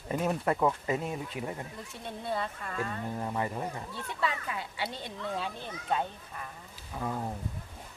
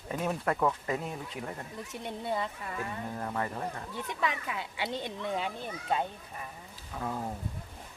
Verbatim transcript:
ไอ้นี่มันไส้กรอกไอ้นี่ลูกชิ้นอะไรกันลูกชิ้นเอ็นเนื้อค่ะเป็นเนื้อไม้เท่าไหร่ค่ะยี่สิบบาทค่ะอันนี้เอ็นเนื้อนี่เอ็นไก่ค่ะอ้าว